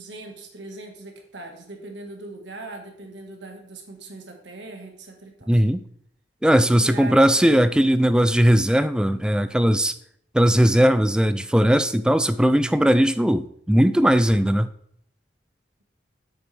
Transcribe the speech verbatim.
duzentos, trezentos hectares, dependendo do lugar, dependendo da- das condições da terra, etc e tal. Uhum. Ah, se você E aí, comprasse aquele negócio de reserva, é, aquelas, aquelas reservas é, de floresta e tal, você provavelmente compraria, tipo, muito mais ainda, né?